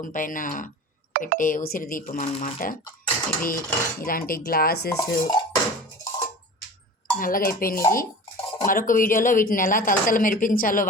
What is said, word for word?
పైన పెట్టే ఉసిరి దీపం అన్నమాట. ఇవి ఇలాంటి గ్లాసెస్ నల్లగా అయిపోయినాయి. మరొక వీడియోలో వీటిని ఎలా తలతల మెరిపించాలో